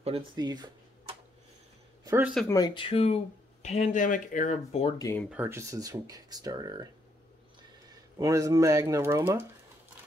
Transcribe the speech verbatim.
but it's the first of my two pandemic-era board game purchases from Kickstarter. One is Magna Roma,